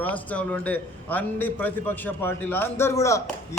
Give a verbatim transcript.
రాష్ట్రంలో ఉండే అన్ని ప్రతిపక్ష పార్టీలు అందరూ కూడా